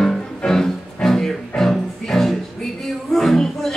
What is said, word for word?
There we go, features. We be rooting for the